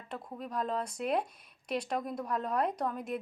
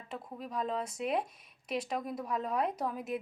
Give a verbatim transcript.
খুবই ভালো আসে, টেস্টটাও কিন্তু ভালো হয়। তো আমি দিয়ে